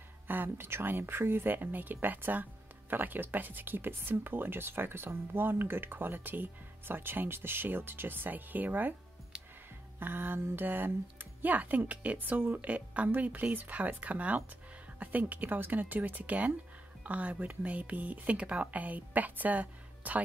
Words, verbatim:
um, to try and improve it and make it better. I felt like it was better to keep it simple and just focus on one good quality, so I changed the shield to just say Hero. And um, yeah, I think it's all, it, I'm really pleased with how it's come out. I think if I was going to do it again, I would maybe think about a better